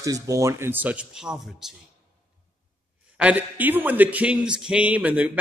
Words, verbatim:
is born in such poverty. And even when the kings came and the